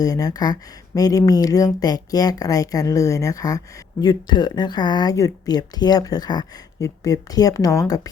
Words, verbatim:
เลยนะคะไม่ได้มีเรื่องแตกแยกอะไรกันเลยนะคะหยุดเถอะนะคะหยุดเปรียบเทียบเถอะค่ะหยุดเปรียบเทียบน้องกับ